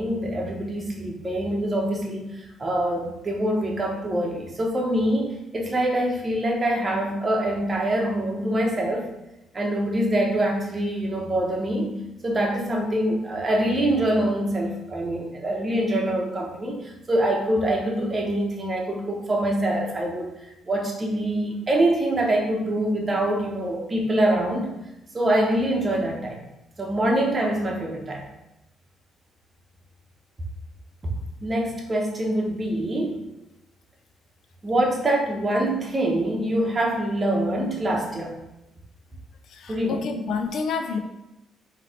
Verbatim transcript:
everybody is sleeping because obviously uh, they won't wake up too early. So for me, it's like I feel like I have an entire home to myself and nobody's there to actually, you know, bother me. So that is something uh, I really enjoy my own self. I mean, I really enjoy my own company. So I could I could do anything. I could cook for myself. I would watch T V, anything that I could do without, you know, people around. So I really enjoy that time. So morning time is my favorite time. Next question would be, what's that one thing you have learned last year? What do you think? Okay, one thing I've